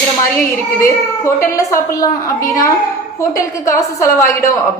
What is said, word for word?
மாதிரியும் இருக்குது. ஹோட்டல்ல சாப்பிடலாம் அப்படின்னா ஹோட்டலுக்கு காசு செலவாகிடும்.